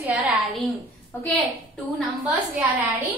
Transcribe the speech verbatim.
we are adding. Okay, two numbers we are adding.